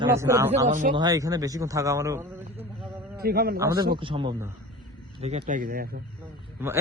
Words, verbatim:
আমার মনে হয় এখানে বেশিক্ষণ থাকা আমাদের পক্ষে সম্ভব না। দেখে একটা